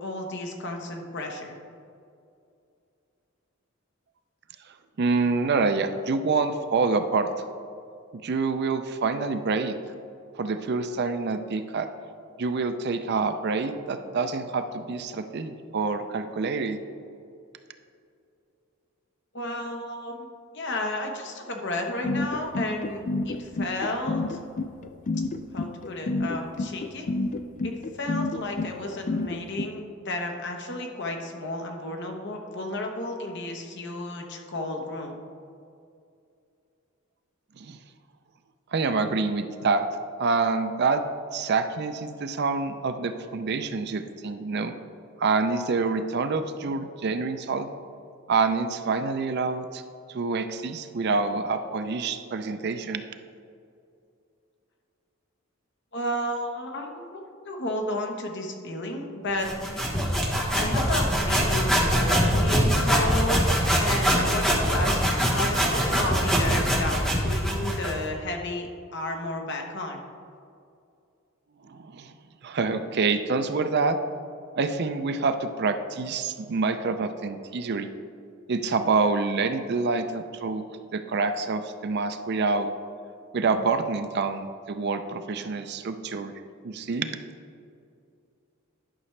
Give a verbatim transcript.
all this constant pressure? Mm, Naraya, you won't fall apart. You will finally break. For the first time in a decade, you will take a break that doesn't have to be strategic or calculated. Well, yeah, I just took a breath right now and it felt, how to put it, um, shaky. It felt like I was admitting that I'm actually quite small and vulnerable, vulnerable in this huge cold room. I am agreeing with that. And that sadness is the sound of the foundation shifting, you know, and it's the return of your genuine self, and it's finally allowed to exist without a polished presentation. Well, I'm going to hold on to this feeling, but I have a feeling that it comes and what it does is calm me nerves down, putting the heavy armor back on. Okay, transfer that. I think we have to practice micro authenticity. It's about letting the light out through the cracks of the mask without without burning down the whole professional structure. You see?